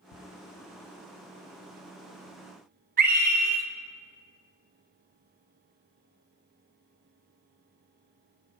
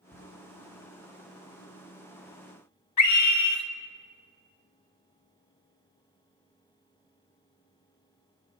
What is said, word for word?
(no speech)